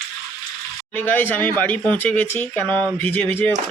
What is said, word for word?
guys আমি বাড়ি পৌঁছে গেছি, কেন ভিজে ভিজে